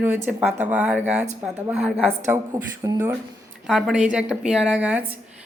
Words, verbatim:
রয়েছে পাতাবাহার গাছ, পাতাবাহার গাছটাও খুব সুন্দর। তারপরে এই যে একটা পেয়ারা গাছ,